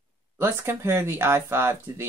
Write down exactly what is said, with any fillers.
Let's compare the i five to the